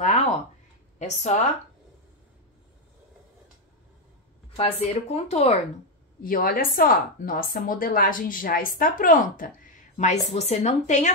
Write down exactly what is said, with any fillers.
Lá, ó, é só fazer o contorno. E olha só, nossa modelagem já está pronta, mas você não tem a